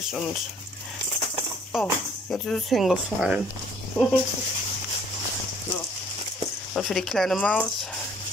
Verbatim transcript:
Und oh, jetzt ist es hingefallen. So. Und für die kleine Maus